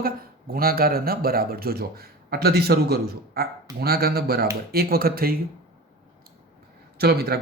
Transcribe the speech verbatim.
ગુણાકાર અને બરાબર. જોજો આટલાથી શરૂ કરું છું. આ ગુણાકાર અને બરાબર એક વખત થઈ ગયું. ચલો મિત્ર